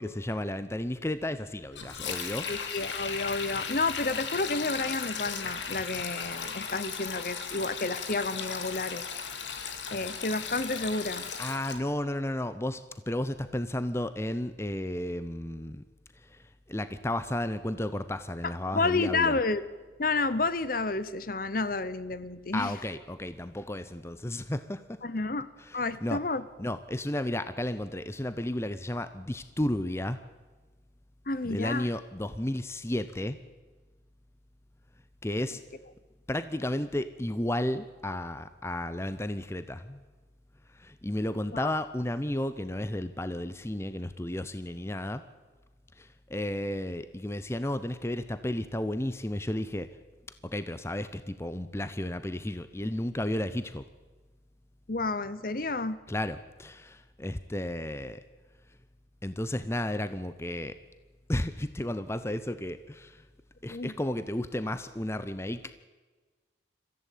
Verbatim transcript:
que se llama La Ventana Indiscreta, esa sí la ubicás, obvio. Sí, sí, obvio, obvio. No, pero te juro que es de Brian De Palma, la que estás diciendo que es igual, que la hacía con binoculares. Eh, estoy bastante segura. Ah, no, no, no, no. Vos, pero vos estás pensando en eh, la que está basada en el cuento de Cortázar, en las babas del diablo. Body Double. No, no, Body Double se llama, no Double Indemnity. Ah, ok, ok, tampoco es entonces. Bueno, oh, estamos... No, no, es una, mirá, acá la encontré. Es una película que se llama Disturbia, ah, del año dos mil siete, que es prácticamente igual a, a La Ventana Indiscreta. Y me lo contaba un amigo que no es del palo del cine, que no estudió cine ni nada. Eh, y que me decía, no, tenés que ver esta peli, está buenísima. Y yo le dije, ok, pero sabés que es tipo un plagio de una peli de Hitchcock. Y él nunca vio la de Hitchcock. Wow, ¿en serio? Claro. Este, entonces nada, era como que, ¿viste cuando pasa eso? Que es, es como que te guste más una remake